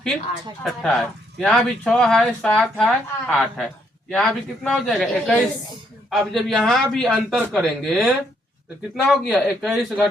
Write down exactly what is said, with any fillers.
फिर छठा है, यहाँ भी छह है, सात है, आठ है, यहाँ भी कितना हो जाएगा इक्कीस। अब जब यहाँ भी अंतर करेंगे तो कितना हो गया इक्कीस